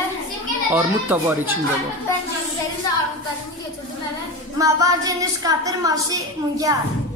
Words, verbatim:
Armut da var içinde bu. Ben cevizlerimle armutlarımı getirdim eve. Ma var cenis katır maşı mungar.